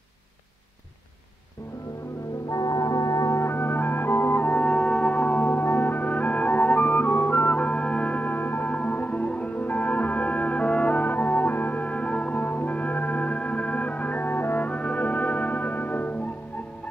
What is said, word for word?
(no speech)